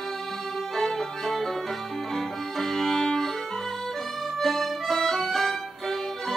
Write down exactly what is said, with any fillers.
(no speech)